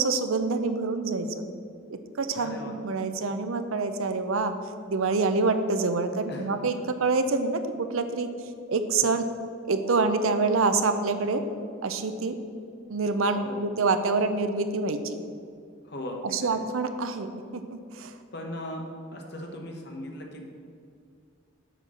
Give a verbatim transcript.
सुगंधाने भरून जायचं, इतकं छान म्हणायचं. आणि मग कळायचं अरे वा, दिवाळी आली वाटतं जवळ. कारण तेव्हा काही इतकं कळायचं नाही ना, की कुठला तरी एक सण येतो आणि त्यावेळेला असं आपल्याकडे अशी ती निर्माण ते वातावरण निर्मिती व्हायची. हो, अगदी अशी खरं आठवण आहे. पण अ, असं जसं तुम्ही सांगितलं की